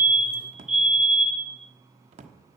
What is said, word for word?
(no speech)